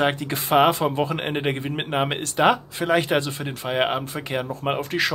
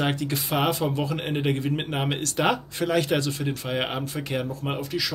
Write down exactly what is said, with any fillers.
Die Gefahr vom Wochenende der Gewinnmitnahme ist da. Vielleicht also für den Feierabendverkehr nochmal auf die